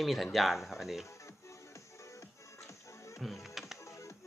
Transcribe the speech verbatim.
ไม่มีสัญญาณนะครับอันนี้